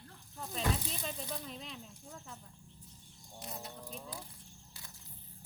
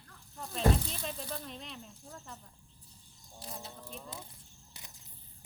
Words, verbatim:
พอแปดนาทีไปไปเบิ้งให้แม่แม่โทรศัพท์อ่ะแล้วก็ปิดเลย